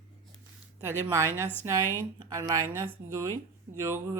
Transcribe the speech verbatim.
তাহলে minus nine আর minus দুই যোগ